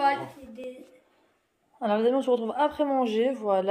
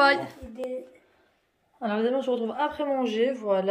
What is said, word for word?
Bye. À la maison, on se retrouve après manger, voilà.